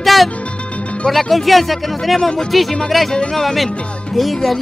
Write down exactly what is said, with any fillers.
Por la confianza que nos tenemos, muchísimas gracias de nuevamente.